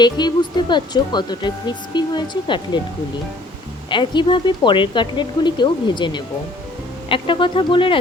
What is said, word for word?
দেখেই বুঝতে পারছো কতটা ক্রিস্পি হয়েছে কাটলেটগুলি। একইভাবে পরের কাটলেটগুলিকেও ভেজে নেব। একটা কথা বলে রাখি,